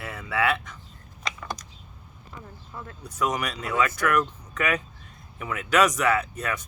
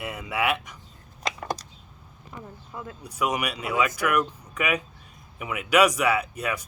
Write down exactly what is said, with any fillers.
and that. Hold on, hold it. The filament and the electrode, okay? And when it does that, you have